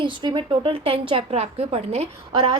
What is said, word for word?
history में total ten chapter आपके पढ़ने हैं और आज